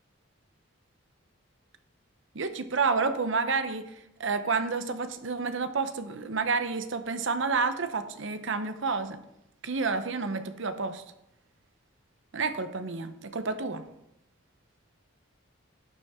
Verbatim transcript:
Io ci provo, dopo magari eh, quando sto, fac- sto mettendo a posto, magari sto pensando ad altro e, faccio- e cambio cosa. Quindi io alla fine non metto più a posto. Non è colpa mia, è colpa tua.